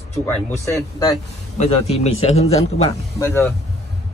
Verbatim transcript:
chụp ảnh một sen. Đây bây giờ thì mình sẽ hướng dẫn các bạn. Bây giờ